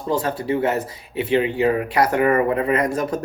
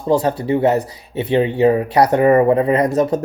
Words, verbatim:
hospitals have to do, guys, if your your catheter or whatever ends up with